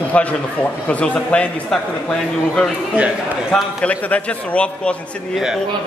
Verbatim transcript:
pleasure in the fort because there was a plan, you stuck to the plan, you were very cool, yeah, yeah. calm, collected. That just arrived, guys, in Sydney Airport. Yeah.